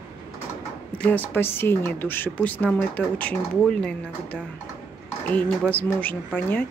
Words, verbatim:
для спасения души. Пусть нам это очень больно иногда и невозможно понять,